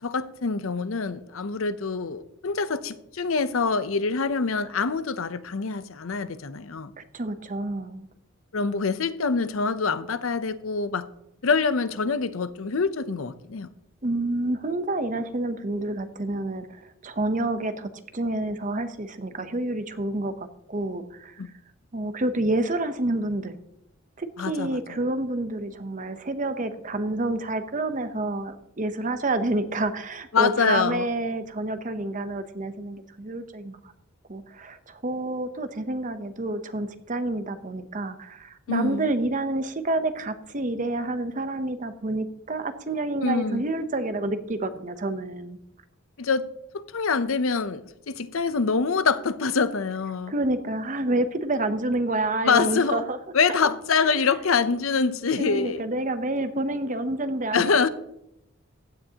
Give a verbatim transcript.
저 같은 경우는 아무래도 혼자서 집중해서 일을 하려면 아무도 나를 방해하지 않아야 되잖아요. 그쵸, 그쵸. 그럼 뭐 그냥 쓸데없는 전화도 안 받아야 되고 막 그러려면 저녁이 더 좀 효율적인 것 같긴 해요. 음 혼자 일하시는 분들 같으면은 저녁에 더 집중해서 할 수 있으니까 효율이 좋은 것 같고 음. 어 그리고 또 예술하시는 분들 맞아, 특히 맞아. 그런 분들이 정말 새벽에 감성 잘 끌어내서 예술하셔야 되니까 또 맞아요. 밤에 저녁형 인간으로 지내시는 게 더 효율적인 것 같고 저도 제 생각에도 전 직장인이다 보니까 남들 음. 일하는 시간에 같이 일해야 하는 사람이다 보니까 아침형 인간이 더 음. 효율적이라고 느끼거든요 저는. 그죠. 소통이 안 되면 솔직히 직장에서 너무 답답하잖아요. 그러니까요. '아 왜 피드백 안 주는 거야.' 맞아. 이러면서. 왜 답장을 이렇게 안 그러니까 주는지. '내가 메일 보낸 게 언젠데.' 하면서.